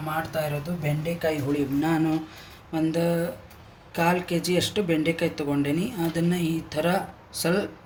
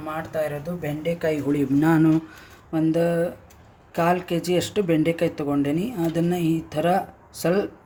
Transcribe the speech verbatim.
ಮಾಡ್ತಾ ಇರೋದು ಬೆಂಡೆಕಾಯಿ ಹುಳಿ. ನಾನು ಒಂದು ಕಾಲು ಕೆ ಜಿಯಷ್ಟು ಬೆಂಡೆಕಾಯಿ ತೊಗೊಂಡೇನಿ. ಅದನ್ನು ಈ ಥರ ಸ್ವಲ್ಪ